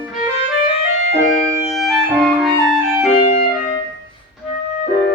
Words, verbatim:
(no speech)